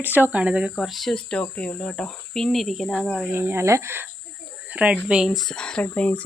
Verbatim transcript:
സ്റ്റോക്കാണ്. ഇതൊക്കെ കുറച്ച് സ്റ്റോക്കേ ഉള്ളൂ കേട്ടോ. പിന്നെ ഇരിക്കുന്നതെന്ന് പറഞ്ഞു കഴിഞ്ഞാൽ റെഡ് വെയിൻസ് റെഡ് വെയിൻസ്